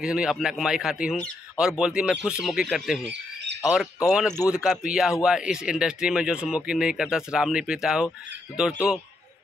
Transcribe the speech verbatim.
अपना कमाई खाती हूँ और बोलती मैं खुद स्मोकिंग करती हूँ। और कौन दूध का पिया हुआ इस इंडस्ट्री में जो स्मोकिंग नहीं करता, शराब नहीं पीता हो। दोस्तों